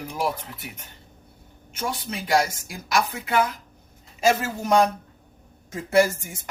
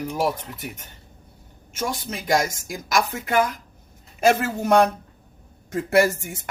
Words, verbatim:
a lot with it. Trust me, guys, in Africa, every woman prepares this